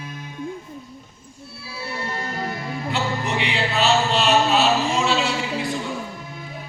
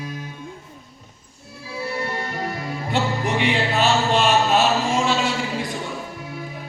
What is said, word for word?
ಕಪ್ಪುಗೆಯ ಕಾರುವ ಕಾರ್ಮೋಡಗಳನ್ನು ನಿರ್ಮಿಸುವರು.